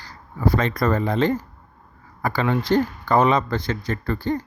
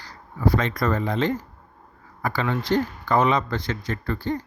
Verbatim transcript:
ఫ్లైట్లో వెళ్ళాలి. అక్కడ నుంచి కౌలా బెసెట్ జెట్టుకి